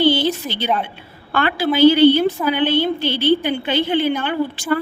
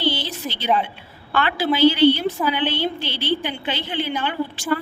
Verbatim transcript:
செய்கிறாள். ஆட்டு மயிரையும் சணலையும் தேடி தன் கைகளினால் உற்சாக